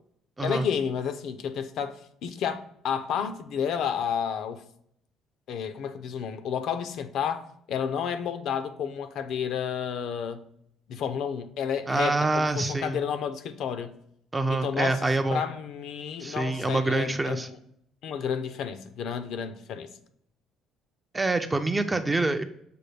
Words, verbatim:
Ela é Aham. game, mas assim, que eu tenho citado. E que a, a parte dela, a, o, é, como é que eu diz o nome? O local de sentar, ela não é moldado como uma cadeira de Fórmula Um. Ela é reta, como se Ah, fosse uma sim. cadeira normal do escritório. Aham. Então, É, nossa, aí é isso bom. pra mim, Sim, é nossa, uma grande é, é diferença. uma grande diferença. Grande, grande diferença. É, tipo, a minha cadeira,